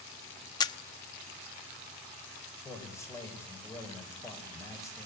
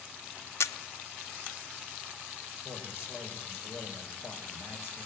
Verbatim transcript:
For the slave from boiling a pot, Max